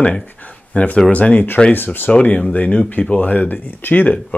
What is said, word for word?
And if there was any trace of sodium, they knew people had cheated.